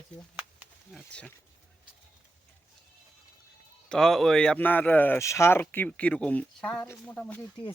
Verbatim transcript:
আচ্ছা, তো ওই আপনার সার কি কিরকম? সার মোটামুটি